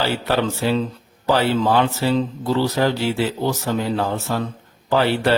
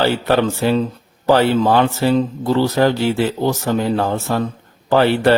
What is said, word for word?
ਭਾਈ ਧਰਮ ਸਿੰਘ, ਭਾਈ ਮਾਨ ਸਿੰਘ ਗੁਰੂ ਸਾਹਿਬ ਜੀ ਦੇ ਉਸ ਸਮੇਂ ਨਾਲ ਸਨ। ਭਾਈ